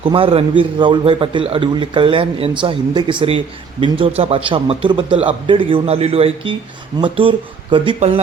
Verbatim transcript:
कुमार रणवीर राहुलभाई पाटील अडवली कल्याण यांचा हिंद केसरी बिंजोरचा बादशाह मथुरबद्दल अपडेट घेऊन आलेलो आहे की मथुर कधी पळणार